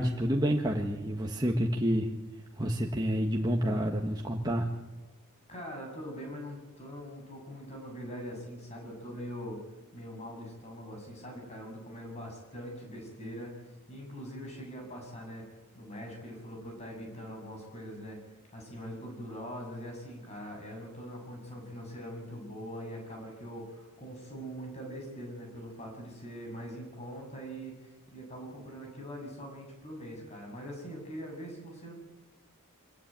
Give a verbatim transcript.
Tudo bem, cara. E você, o que que você tem aí de bom pra nos contar? Cara, tudo bem, mas não tô, não tô com muita novidade assim, sabe? Eu tô meio, meio mal do estômago assim, sabe, cara? Eu ando comendo bastante besteira. E inclusive eu cheguei a passar, né, no médico, ele falou pra eu estar evitando algumas coisas, né, assim, mais gordurosas. E assim, cara, eu não tô numa condição financeira muito boa e acaba que eu consumo muita besteira, né? Pelo fato de ser mais em conta e, e acabo comprando aquilo ali somente pro mês, cara. Mas assim, eu queria ver se você